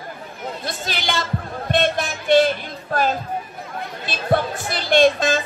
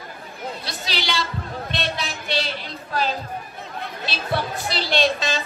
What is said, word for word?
Je suis là pour présenter une femme qui porte sur les